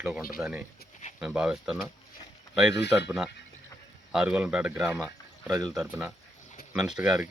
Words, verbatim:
అందుబాటులోకి ఉంటుందని మేము భావిస్తున్నాం. రైతుల తరపున ఆరుగోలంపేట గ్రామ ప్రజల తరపున మినిస్టర్ గారికి